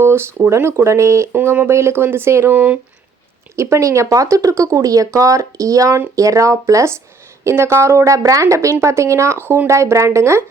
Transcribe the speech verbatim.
உடனுக்குடனே உங்கள் மொபைலுக்கு வந்து சேரும். இப்போ நீங்கள் பார்த்துட்ருக்கக்கூடிய கார் இயான் எரா ப்ளஸ். இந்த காரோட பிராண்ட் அப்படின்னு பார்த்தீங்கன்னா ஹூண்டாய் பிராண்டுங்க.